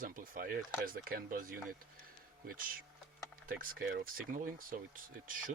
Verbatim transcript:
amplifier. It has the CAN bus unit which takes care of signaling, so it, it should